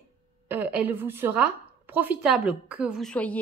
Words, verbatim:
euh, elle vous sera profitable, que vous soyez